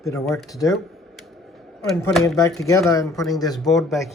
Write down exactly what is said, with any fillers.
Bit of work to do. And putting it back together and putting this board back